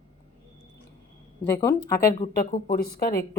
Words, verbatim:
দেখুন আখের গুড়টা খুব পরিষ্কার, একটু